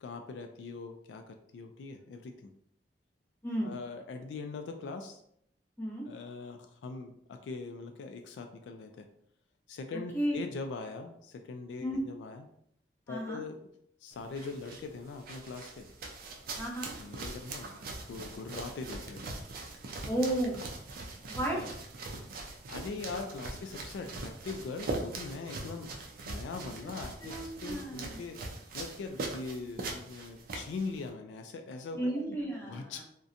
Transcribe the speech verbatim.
कहाँ पे रहती हो, क्या करती हो, ठीक है? Everything. A, hmm. At the end of the class हुँ। अ, हम अके मतलब क्या एक साथ निकल गए थे। Second okay. डे जब आया सेकंड डे हुँ। जब आया, हाँ, हाँ। तब सारे जो लड़के थे ना अपने क्लास के, हाँ, हाँ। ये लोग ना उसको गुड़गुड़ाते जैसे थे। ओह! व्हाट? अरे यार क्लास की सबसे अट्रैक्टिव गर्ल तो मैं एकदम नया बंदा आके उसके उनके मतलब क्या ये छीन लिया मैंने ऐसे ऐसा होता है छीन ना कि लिया। बच